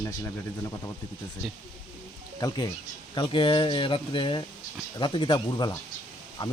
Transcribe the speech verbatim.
national আপডেটের জন্য কথাবার্তা দিতেছে কালকে কালকে রাত্রে রাতে কিতা ভোরবেলা আমি